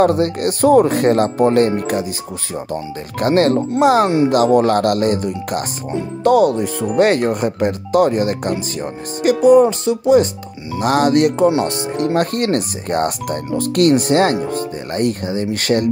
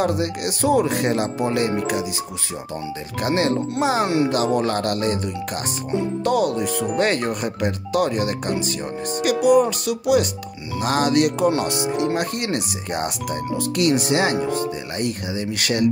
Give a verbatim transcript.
tarde que surge la polémica discusión, donde el Canelo manda a volar a Edwin Cass con todo y su bello repertorio de canciones, que por supuesto nadie conoce. Imagínense que hasta en los quince años de la hija de Michelle